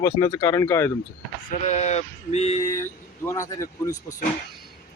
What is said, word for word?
बसण्याचं कारण काय आहे तुमचं? सर मी दोन हजार एकोणीस पासून